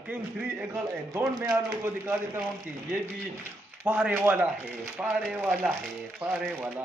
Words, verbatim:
king three एकल दोन में आप लोगों को दिखा देता हूँ कि ये भी पारे वाला है, पारे वाला है, पारे वाला